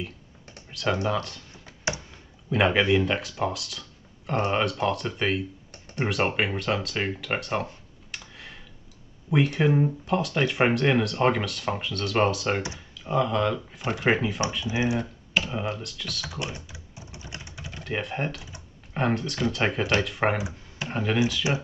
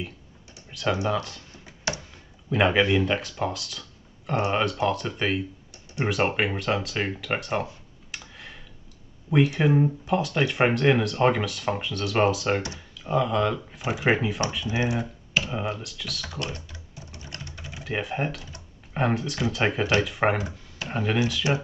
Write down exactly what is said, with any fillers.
return that, we now get the index passed uh, as part of the, the result being returned to, to Excel. We can pass data frames in as arguments to functions as well. So uh, if I create a new function here, uh, let's just call it dfhead, and it's going to take a data frame and an integer.